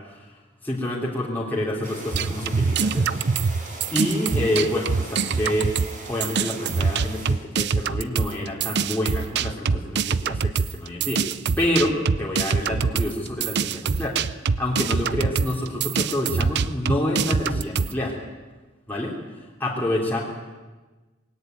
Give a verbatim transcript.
simplemente por no querer hacer las cosas como se tienen que hacer. Y eh, bueno, pues también obviamente la planta de Chernobyl no era tan buena como las plantas energéticas que existen hoy en día. Pero te voy a dar el dato curioso sobre la energía nuclear. Aunque no lo creas, nosotros lo que aprovechamos no es la energía nuclear, ¿vale? Aprovecha